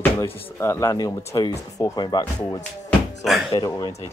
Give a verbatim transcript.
Those just uh, landing on the toes before coming back forwards, so I'm better orientated.